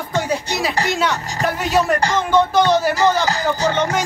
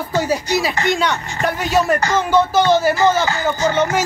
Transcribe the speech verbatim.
Estoy de esquina a esquina, tal vez yo me pongo todo de moda, pero por lo menos